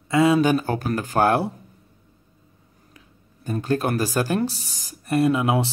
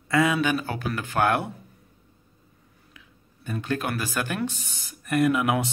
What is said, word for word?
and then open the file. Then click on the settings and now